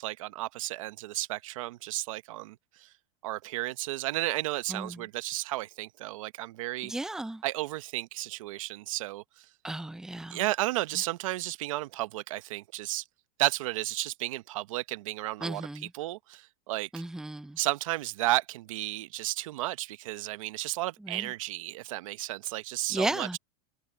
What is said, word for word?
like, on opposite ends of the spectrum, just, like, on our appearances. I know I know that sounds Mm. weird, that's just how I think, though, like, I'm very Yeah. I overthink situations, so Oh, yeah. yeah, I don't know, just sometimes just being out in public, I think just that's what it is, it's just being in public and being around a lot of Mhm. people, like, Mhm. sometimes that can be just too much because, I mean, it's just a lot of Right. energy, if that makes sense, like, just so Yeah. much